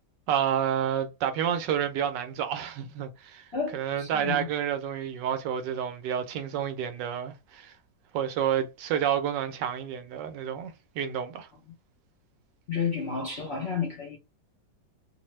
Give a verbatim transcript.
呃，打乒乓球的人比较难找，可能大家是吗？更热衷于羽毛球这种比较轻松一点的，或者说社交功能强一点的那种运动吧。我觉得羽毛球好像你可以。